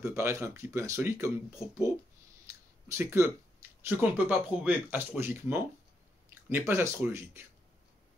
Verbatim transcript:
peut paraître un petit peu insolite comme propos, c'est que ce qu'on ne peut pas prouver astrologiquement n'est pas astrologique.